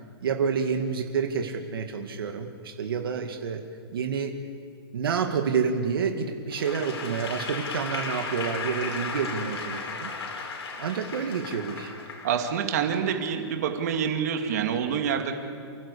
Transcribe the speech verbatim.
Ya böyle yeni müzikleri keşfetmeye çalışıyorum, işte, ya da, işte, yeni ne yapabilirim diye gidip bir şeyler okumaya, başka dükkânlar ne yapıyorlar diye böyle bilgi edinmeye çalışıyorum. Ancak böyle geçiyor bu iş. Aslında kendini de bir bir bakıma yeniliyorsun. Yani olduğun yerde